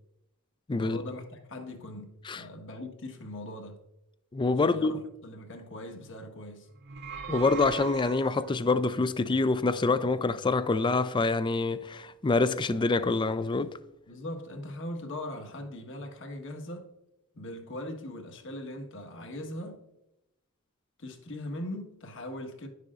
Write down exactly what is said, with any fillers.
الموضوع ب... ده محتاج حد يكون آه، بقاله كتير في الموضوع ده عشان وبرضه يعرف يوصل لمكان كويس بسعر كويس. وبرضه عشان يعني ايه ما احطش برضه فلوس كتير وفي نفس الوقت ممكن اخسرها كلها، فيعني ما ريسكش الدنيا كلها. مظبوط. بالظبط، انت حاول تدور على حد يبيع لك حاجة جاهزة بالكواليتي والاشكال اللي انت عايزها، تشتريها منه، تحاول كده